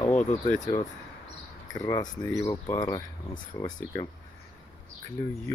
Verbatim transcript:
А вот вот эти вот красные его пара, он с хвостиком клюют.